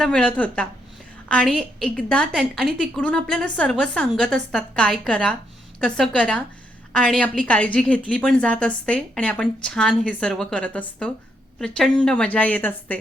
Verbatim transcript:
मिळत होता. आणि एकदा त्यां आणि तिकडून आपल्याला सर्व सांगत असतात काय करा, कसं करा, आणि आपली काळजी घेतली पण जात असते आणि आपण छान हे सर्व करत असतो. प्रचंड मजा येत असते.